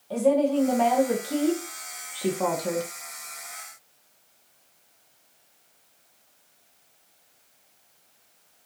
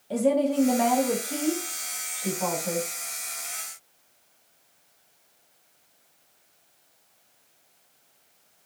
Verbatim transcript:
Is anything the matter with Keith? She faltered.